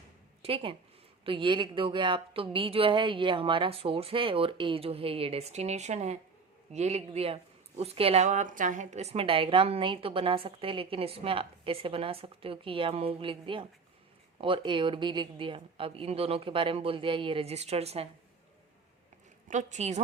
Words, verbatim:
ठीक है, तो ये लिख दोगे आप। तो बी जो है ये हमारा सोर्स है और ए जो है ये डेस्टिनेशन है, ये लिख दिया। उसके अलावा आप चाहें तो इसमें डायग्राम नहीं तो बना सकते, लेकिन इसमें आप ऐसे बना सकते हो कि यहाँ मूव लिख दिया और ए और बी लिख दिया। अब इन दोनों के बारे में बोल दिया, ये रजिस्टर्स हैं। तो चीज़ों